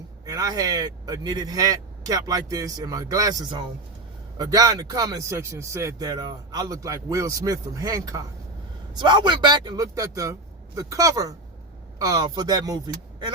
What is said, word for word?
and I had a knitted hat, cap like this, and my glasses on, a guy in the comment section said that uh, I looked like Will Smith from Hancock. So I went back and looked at the, the cover uh, for that movie, and